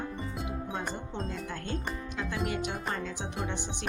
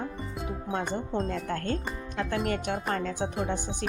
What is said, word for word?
तूप माझं होण्यात आहे. आता मी याच्यावर पाण्याचा थोडासा